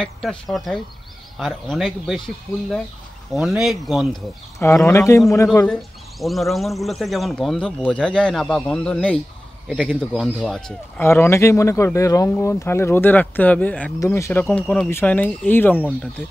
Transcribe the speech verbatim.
একটা short height আর অনেক বেশি ফুল দেয়, অনেক গন্ধ। আর অনেকেই মনে করবে অন্য রঙনগুলোতে যেমন গন্ধ বোঝা যায় না বা গন্ধ নেই, এটা কিন্তু গন্ধ আছে। আর অনেকেই মনে করবে রঙ্গন তাহলে রোদে রাখতে হবে, একদমই সেরকম কোনো বিষয় নেই এই রঙ্গনটাতে।